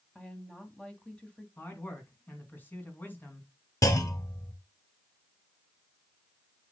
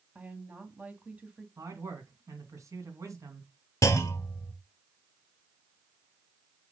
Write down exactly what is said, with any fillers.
I am not likely to forget. Hard work and the pursuit of wisdom.